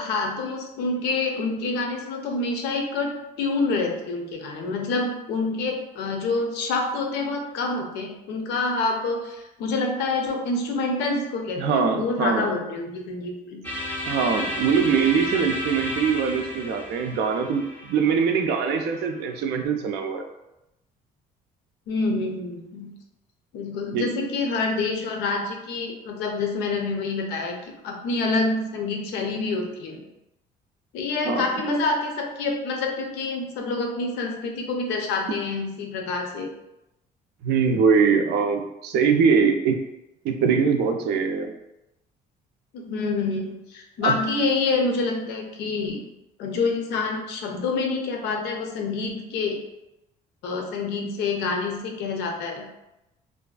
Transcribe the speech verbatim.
हाँ, तो उस उनके उनके गाने सुनो तो हमेशा एक ट्यून रहती है उनके गाने में मतलब उनके अ, जो शब्द होते हैं बहुत कम होते हैं। उनका आप मुझे लगता है जो इंस्ट्रूमेंटल जिसको कहते हैं हाँ, वो ज़्यादा हाँ। होते हैं उनके संगीत में। हाँ, वो लोग मेनली सिर्फ़ इंस्ट्रूमेंटल वाले उसमें जाते हैं, गाना तो मतलब मैंने मैंने गाना ही शायद सिर्फ़ इंस्ट्रूमेंटल सुना हुआ है। हुँ, हुँ, हुँ। बिल्कुल, ये जैसे कि हर देश और राज्य की मतलब जैसे मैंने अभी वही बताया कि अपनी अलग संगीत शैली भी होती है। तो ये है काफ़ी हाँ। मज़ा आती है सबकी अप मतलब क्योंकि सब लोग अपनी संस्कृति को भी दर्शाते हैं इसी प्रकार से। हुँ, वही अ, सही भी है एक एक तरीके से बहुत सही है। हुँ, हुँ। अब बाकी यही है मुझे लगता है कि जो इंसान शब्दों में नहीं कह पाता है वो संगीत के अ, संगीत से, गाने से कह जाता है।